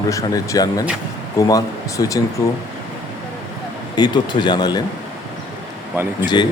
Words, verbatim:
ফাউন্ডেশনের চেয়ারম্যান কুমার সুইচিংপ্রু এই তথ্য জানালেন, মানে যে